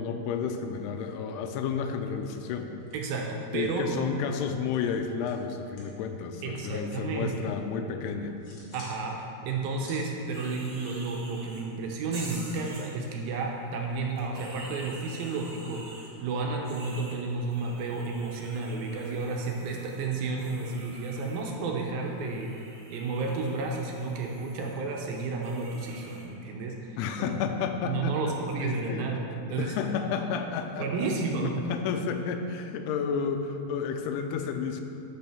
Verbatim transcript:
No puedes generar, hacer una generalización. Exacto, pero... Que son casos muy aislados, a fin de cuentas. Se muestra muy pequeña. Ajá, entonces, pero lo, lo, lo que me impresiona y me encanta es que ya también, o sea, aparte de lo fisiológico, lo anatómico, tenemos un mapeo emocional, ubicas, y ahora se presta atención en las cirugías, o sea, no solo dejarte eh, mover tus brazos, sino que, pucha, puedas seguir amando a tus hijos. No, no los odies de nada. Entonces, buenísimo. Sí. Uh, uh, excelente servicio.